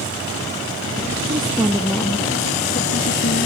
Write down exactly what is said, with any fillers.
responded Mom.